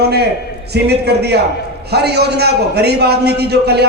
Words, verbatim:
ने सीमित कर दिया। हर योजना को गरीब आदमी की जो कल्याण